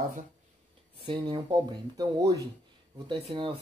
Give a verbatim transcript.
sem nenhum problema. Então hoje eu vou estar ensinando